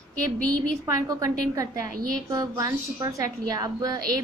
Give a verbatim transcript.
कि बी भी इस पॉइंट को कंटेन करता है। ये एक वन सुपर सेट लिया, अब ए